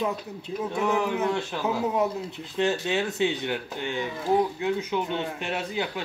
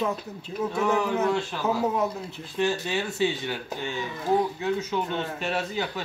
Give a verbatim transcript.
Sattım ki. O kadar pamuk aldım ki. İşte değerli seyirciler, e, bu görmüş olduğunuz terazi yaklaşık